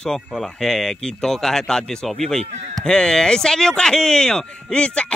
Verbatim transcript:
som, olha lá. É, quem toca retado, pessoal. Viva aí. É, isso é meu carrinho. Isso é...